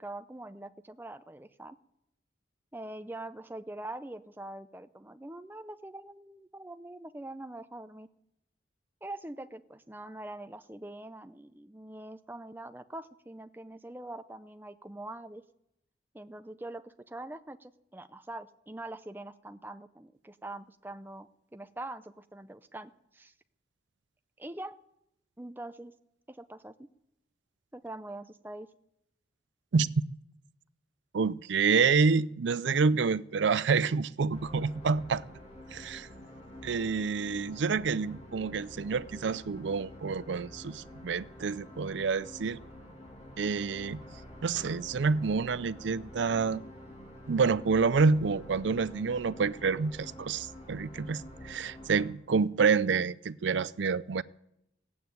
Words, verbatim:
acercaba como la fecha para regresar, eh, yo empecé a llorar y empezaba a gritar como que mamá, la sirena no me deja dormir, la sirena no me deja dormir. Y resulta que pues no, no era ni la sirena, ni, ni esto, ni la otra cosa, sino que en ese lugar también hay como aves. Y entonces yo lo que escuchaba en las noches eran las aves, y no a las sirenas cantando que, me- que estaban buscando, que me estaban supuestamente buscando. Y ya, entonces eso pasó así, porque era muy asustadizo. Ok, no sé, creo que me esperaba algo un poco más. Eh, yo era que el- como que el señor quizás jugó un poco con sus mentes, se podría decir. Eh, no sé, suena como una leyenda. Bueno, por lo menos como cuando uno es niño uno puede creer muchas cosas. Así que pues se comprende que tuvieras miedo como